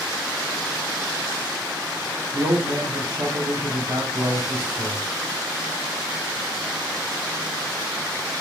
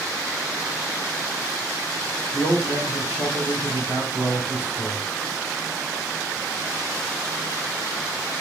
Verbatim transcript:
The old man had shuffled into the back well of his chair.